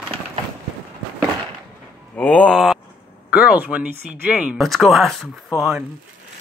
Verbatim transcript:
Oh. Girls when they see James. Let's go have some fun.